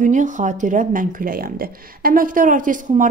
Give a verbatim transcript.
Günün xatirə mən küləyəmdir. Əməkdar artist Xumar